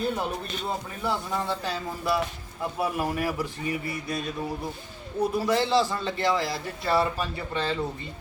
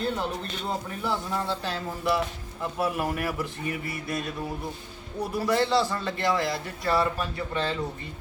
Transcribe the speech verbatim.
ਇਹ ਲਾ ਲਓ ਵੀ ਜਦੋਂ ਆਪਣੇ ਲਸਣਾਂ ਦਾ ਟਾਈਮ ਹੁੰਦਾ ਆਪਾਂ ਲਾਉਂਦੇ ਆ ਬਰਸੀਨ ਬੀਜਦੇ ਆ ਜਦੋਂ ਉਦੋਂ ਉਦੋਂ ਦਾ ਇਹ ਲਸਣ ਲੱਗਿਆ ਹੋਇਆ ਅੱਜ ਚਾਰ ਪੰਜ ਅਪ੍ਰੈਲ ਹੋ ਗਈ